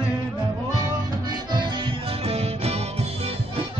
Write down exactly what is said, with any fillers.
(no speech)